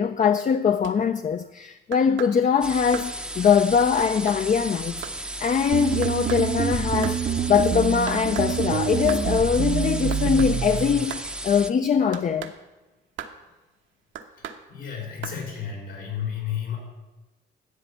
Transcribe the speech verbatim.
know, cultural performances. While Gujarat has Garba and Dandiya nights, and you know Telangana has Batukama and Dasara. It is uh, literally different in every uh, region out there. Yeah, exactly. And uh, in, in